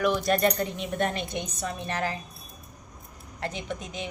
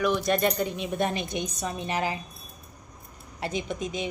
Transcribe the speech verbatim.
લો જાજા કરીને બધાને જય સ્વામિનારાયણ। આજે પતિદેવ